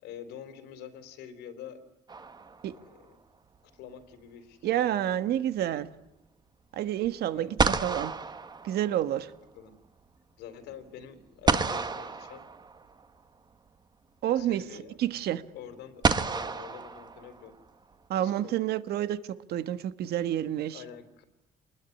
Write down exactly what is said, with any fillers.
Ee, doğum günümü zaten Serbia'da İ- e, kutlamak gibi bir fikrim var. Ya ne güzel. Hadi inşallah git bakalım. Güzel olur. Bakalım. Zaten benim arkadaşım gideceğim. Oh mis. Serbia'ya. İki kişi. Oradan da aynen oradan da Montenegro Ha, kısa olur. Montenegro'yu da çok duydum. Çok güzel yermiş. Aynen